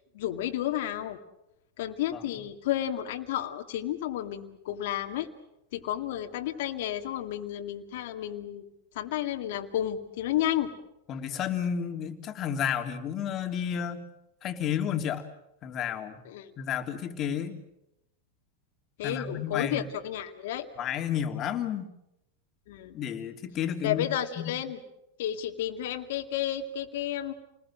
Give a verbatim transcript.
Rủ mấy đứa vào, cần thiết Vâng. thì thuê một anh thợ chính xong rồi mình cùng làm ấy, thì có người, người ta biết tay nghề xong rồi mình là mình tha mình sắn tay lên mình làm cùng thì nó nhanh. Còn cái sân, cái chắc hàng rào thì cũng ờ, đi ờ, thay thế luôn chị ạ. Hàng rào, hàng Ừ. rào tự thiết kế, hàng Thế rào thì cũng bên khối việc ngoài cho cái nhà đấy đấy. vãi nhiều lắm Ừ. để thiết kế được cái. Để bây giờ chị lên, chị chị tìm cho em cái cái cái cái, um,